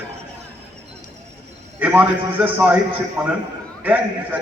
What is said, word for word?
Emanetinize sahip çıkmanın en güzel